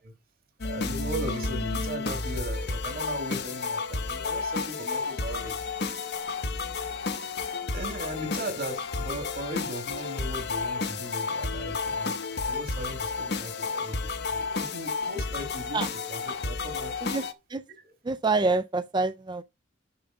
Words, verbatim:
Abbiamo voluto che sono iniziando a vivere, ma non ho avuto niente, non ho sentito molto bene. E l'abitata ho detto che non mi vuoi più, non mi vuoi più, non sai che sto Ah, this is why you're emphasizing on